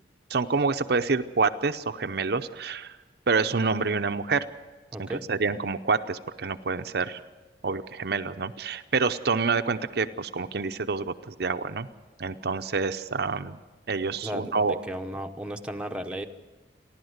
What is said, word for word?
son como que se puede decir cuates o gemelos, pero es un hombre y una mujer. Ok. Entonces serían como cuates porque no pueden ser, obvio que gemelos, ¿no? Pero Stone me da cuenta que, pues como quien dice, dos gotas de agua, ¿no? Entonces um, O ellos, sea, de uno, que uno, uno está en una, rela-